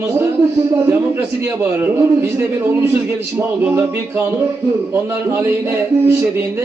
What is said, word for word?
Demokrasi diye bağırırlar. Bizde bir olumsuz gelişme olduğunda, bir kanun onların aleyhine işlediğinde